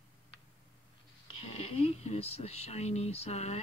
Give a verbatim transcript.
Okay, here's the shiny side.